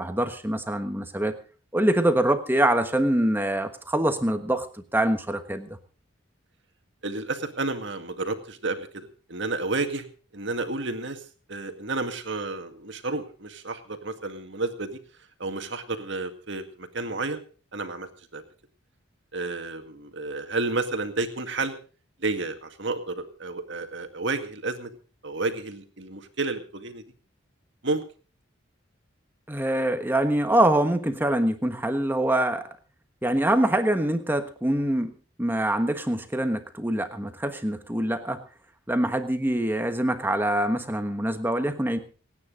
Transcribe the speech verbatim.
باحضرش مثلًا مناسبات، قُل لي كده جرّبت إيه علشان تتخلّص من الضغط بتاع المشاركات ده؟ للأسف أنا ما ما جرّبتش ده قبل كده، إن أنا أواجه إن أنا أقول للناس آآ إن أنا مش ه مش هاروح، مش هاحضر مثلًا المناسبة دي أو مش هاحضر في في مكان معيّن، أنا ما عملتش ده قبل كده. آمم آآ هل مثلًا ده يكون حل ليّا عشان أقدر أو أ أ أواجه الأزمة دي أو أواجه ال المشكلة اللي بتواجهني دي؟ ممكن. آآ يعني آه، هو ممكن فعلًا يكون حَل، هو يعني أهم حاجة إن أنت تكون ما عندكش مشكلة إنّك تقول لأ، ما تخافش إنّك تقول لأ، لمّا حد ييجي يعزمك على مثلًا مناسبة وليكن عيد